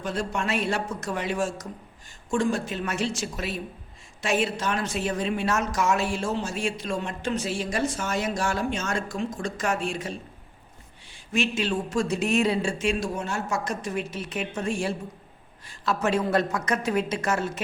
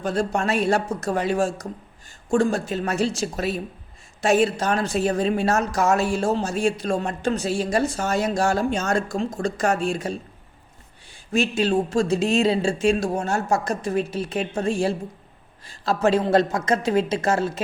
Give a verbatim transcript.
பண இழப்புக்கு வழிவகுக்கும். குடும்பத்தில் மகிழ்ச்சி குறையும். தயிர் தானம் செய்ய விரும்பினால் காலையிலோ மதியத்திலோ மட்டும் செய்யுங்கள். சாயங்காலம் யாருக்கும் கொடுக்காதீர்கள். வீட்டில் உப்பு திடீரென்று தீர்ந்து போனால் பக்கத்து வீட்டில் கேட்பது இயல்பு. அப்படி உங்கள் பக்கத்து வீட்டுக்காரர்கள்